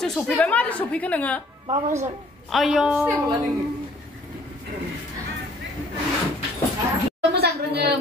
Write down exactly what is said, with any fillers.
सफैबाय मारै सफैखो नोङो बाबाजों आयो मोजां रोङो